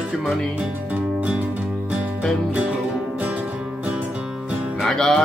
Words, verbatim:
your money and your clothes. And I got